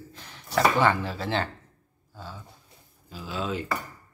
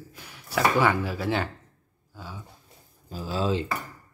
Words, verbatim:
sắc của hành rồi cả nhà. Đó. Rồi